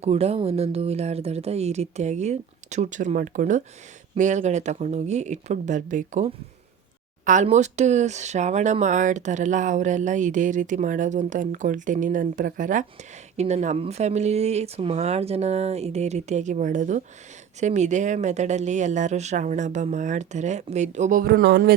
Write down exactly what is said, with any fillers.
ಕೂಡ ಒಂದೊಂದು ಇಲ್ಲ ಅರ್ಧ ಅರ್ಧ ಈ ರೀತಿಯಾಗಿ ಚೂರು ಚೂರು ಮಾಡಿಕೊಂಡು ಮೇಲ್ಗಡೆ ತಗೊಂಡೋಗಿ ಇಟ್ಬಿಟ್ಟು ಬರಬೇಕು. ಆಲ್ಮೋಸ್ಟ್ ಶ್ರಾವಣ ಮಾಡ್ತಾರಲ್ಲ ಅವರೆಲ್ಲ ಇದೇ ರೀತಿ ಮಾಡೋದು ಅಂತ ಅಂದ್ಕೊಳ್ತೀನಿ ನನ್ನ ಪ್ರಕಾರ. ಇನ್ನು ನಮ್ಮ ಫ್ಯಾಮಿಲಿ ಸುಮಾರು ಜನ ಇದೇ ರೀತಿಯಾಗಿ ಮಾಡೋದು. ಸೇಮ್ ಇದೇ ಮೆಥಡಲ್ಲಿ ಎಲ್ಲರೂ ಶ್ರಾವಣ ಹಬ್ಬ ಮಾಡ್ತಾರೆ. ವೆಜ್ ಒಬ್ಬೊಬ್ಬರು ನಾನ್ ವೆಜ್